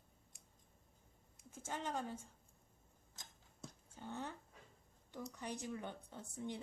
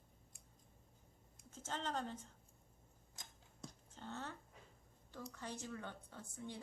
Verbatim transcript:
이렇게 잘라가면서. 자, 또 가위집을 넣, 넣습니다.